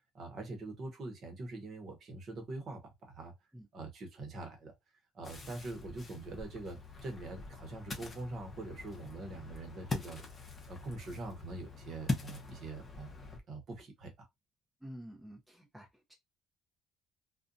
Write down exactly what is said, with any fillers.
啊，而且这个多出的钱就是因为我平时的规划吧，把它，嗯。呃，去存下来的。呃，但是我就总觉得这个这里面好像是沟通上，或者是我们两个人的这个，呃，共识上可能有一些呃，一些，呃，呃，不匹配吧。嗯嗯，哎，这